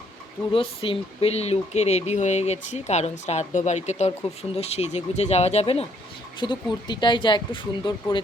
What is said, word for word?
পুরো সিম্পল লুকে রেডি হয়ে গেছি, কারণ শ্রাদ্ধ বাড়িতে তো আর খুব সুন্দর সেজে গুজে যাওয়া যাবে না, শুধু কুর্তিটাই যা একটু সুন্দর করে